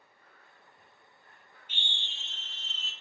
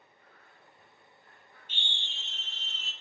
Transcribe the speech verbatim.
(no speech)